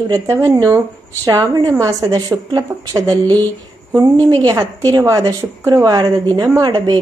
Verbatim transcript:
ವ್ರತವನ್ನು ಶ್ರಾವಣ ಮಾಸದ ಶುಕ್ಲ ಪಕ್ಷದಲ್ಲಿ ಹುಣ್ಣಿಮೆಗೆ ಹತ್ತಿರವಾದ ಶುಕ್ರವಾರದ ದಿನ ಮಾಡಬೇಕು.